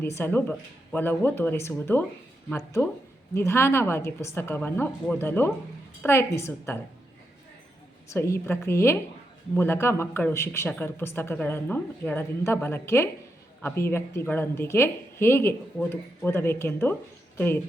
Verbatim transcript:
ಇರಿಸಲು ಒಲವು ತೋರಿಸುವುದು ಮತ್ತು ನಿಧಾನವಾಗಿ ಪುಸ್ತಕವನ್ನು ಓದಲು ಪ್ರಯತ್ನಿಸುತ್ತಾರೆ. ಸೊ ಈ ಪ್ರಕ್ರಿಯೆ ಮೂಲಕ ಮಕ್ಕಳು ಶಿಕ್ಷಕರು ಪುಸ್ತಕಗಳನ್ನು ಎಡದಿಂದ ಬಲಕ್ಕೆ ಅಭಿವ್ಯಕ್ತಿಗಳೊಂದಿಗೆ ಹೇಗೆ ಓದು ಓದಬೇಕೆಂದು ತಿಳಿಯುತ್ತಾರೆ.